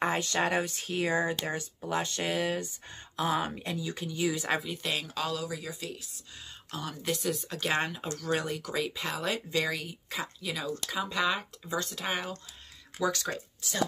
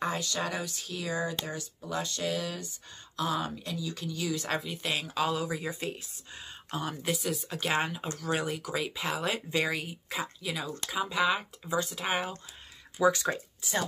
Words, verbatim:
eyeshadows here. There's blushes, um, and you can use everything all over your face. Um, this is, again, a really great palette. Very, you know, compact, versatile. Works great. So